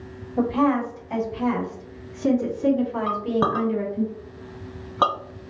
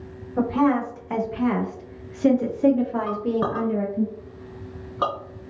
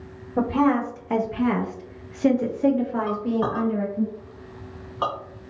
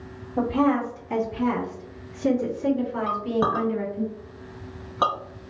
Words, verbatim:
or past as past, since it signifies being under a con